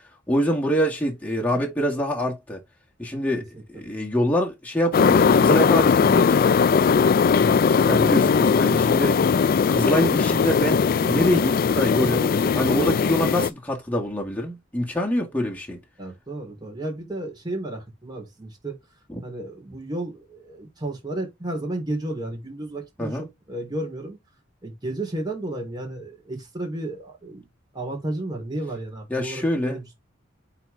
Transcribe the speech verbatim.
O yüzden buraya şey e, rağbet biraz daha arttı. E şimdi e, yollar şey yapıyor. Kızılay falan yani diyorsunuz yani şimdi Kızılay işinde ben nereye gidip da yol yapayım? Hani oradaki yola nasıl bir katkıda bulunabilirim? İmkanı yok böyle bir şeyin. Evet, doğru doğru. Ya bir de şeyi merak ettim abi, sizin işte hani bu yol e, çalışmaları hep her zaman gece oluyor. Yani gündüz Hı vakitleri hı. çok e, görmüyorum. E, gece şeyden dolayı mı yani, ekstra bir e, avantajın var. Niye var yani abi? Ya Tam olarak şöyle, anlayamamıştım.